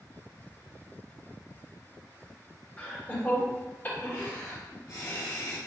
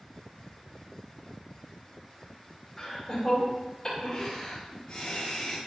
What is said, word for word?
I hope.